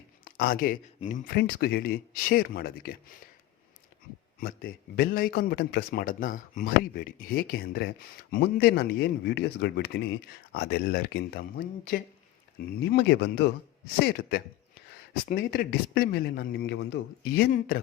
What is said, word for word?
ಹಾಗೆ ನಿಮ್ಮ ಫ್ರೆಂಡ್ಸ್ಗೂ ಹೇಳಿ ಶೇರ್ ಮಾಡೋದಕ್ಕೆ. ಮತ್ತು ಬೆಲ್ ಐಕಾನ್ ಬಟನ್ ಪ್ರೆಸ್ ಮಾಡೋದನ್ನ ಮರಿಬೇಡಿ. ಏಕೆ ಅಂದರೆ ಮುಂದೆ ನಾನು ಏನು ವೀಡಿಯೋಸ್ಗಳು ಬಿಡ್ತೀನಿ ಅದೆಲ್ಲರಿಗಿಂತ ಮುಂಚೆ ನಿಮಗೆ ಬಂದು ಸೇರುತ್ತೆ. ಸ್ನೇಹಿತರೆ, ಡಿಸ್ಪ್ಲೇ ಮೇಲೆ ನಾನು ನಿಮಗೆ ಒಂದು ಯಂತ್ರ